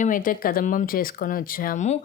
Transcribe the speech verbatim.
మేమైతే కదంబం చేసుకొని వచ్చాము.